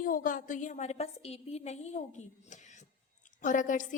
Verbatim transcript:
होगा तो ये हमारे पास ए पी नहीं होगी। और अगर सी